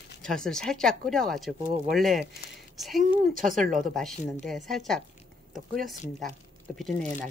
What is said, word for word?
젖을 살짝 끓여가지고, 원래 생젖을 넣어도 맛있는데 살짝 또 끓였습니다. 또 비린내 날